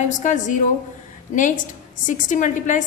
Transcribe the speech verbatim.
उसका zero. Next sixty multiply